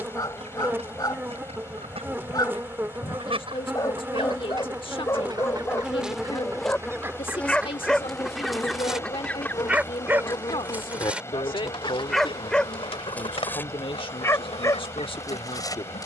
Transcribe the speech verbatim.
shutting the six spaces on the field were when open at the inverted cross. That's it. Quality and combination which is inexpressibly hard given.